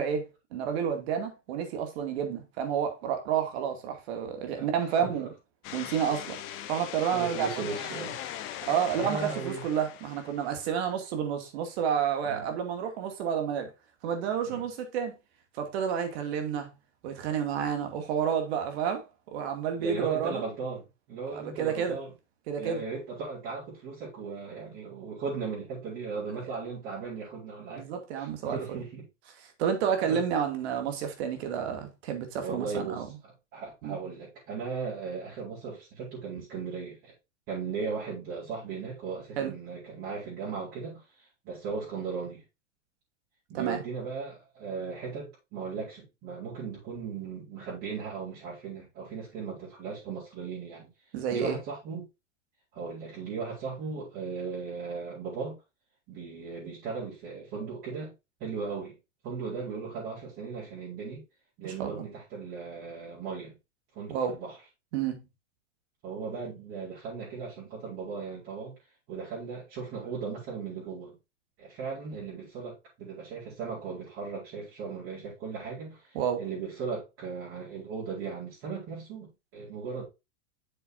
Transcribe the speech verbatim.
ايه ان الراجل ودانا ونسي اصلا يجيبنا، فاهم؟ هو راح خلاص، راح في نام، فاهم؟ ونسينا اصلا، فاحنا اضطرينا نرجع تاني. اه لا، ما خدش الفلوس كلها، ما احنا كنا مقسمينها نص بالنص، نص بقى قبل ما نروح ونص بعد ما نرجع، فما ادانالوش النص التاني. فابتدى بقى يكلمنا ويتخانق معانا وحوارات بقى، فاهم؟ وعمال بيجري يعني انت اللي ورانا. غلطان، اللي هو انت كده اللي كده غلطان. كده يعني يا كده ريت طب- تعال خد فلوسك ويعني وخدنا من الحته دي بدل ما يطلع علينا تعبان ياخدنا ولا حاجه. بالظبط يا عم، صباح الفل. طب انت بقى كلمني بس عن مصيف تاني كده تحب تسافره والله مثلا او. بص، ه- مم. هقول لك انا. آه، اخر مصيف سافرته كان اسكندريه. كان ليا واحد صاحبي هناك، هو اساسا حلو. كان معايا في الجامعه وكده، بس هو اسكندراني. تمام. بيودينا بقى آه، حتت ما اقولكش، ما ممكن تكون مخبيينها او مش عارفينها، او في ناس كده ما بتدخلهاش كمصريين يعني. زي ليه واحد ايه؟ صاحبه، هقول لك ليه واحد صاحبه آه، باباه بي- بيشتغل في فندق كده حلو قوي. الفندق ده بيقولوا خد عشر سنين عشان يتبني، ما لأنه شاء مبني الله. تحت المية، فندق في واو. البحر. امم. فهو بقى د- دخلنا كده عشان خاطر باباه يعني طبعا. ودخلنا شفنا أوضة مثلا من اللي جوه، فعلا اللي بيفصلك بتبقى شايف السمك وهو بيتحرك، شايف شعاب مرجانية، شايف كل حاجة. واو. اللي بيفصلك آه، عن الأوضة دي عن السمك نفسه آه، مجرد